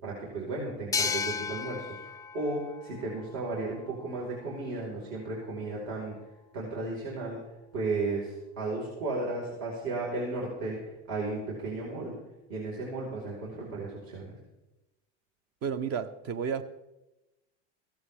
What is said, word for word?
para que pues bueno, te encargues de tus almuerzos. O si te gusta variar un poco más de comida, no siempre comida tan, tan tradicional, pues a dos cuadras hacia el norte hay un pequeño mall y en ese mall vas a encontrar varias opciones. Bueno, mira, te voy a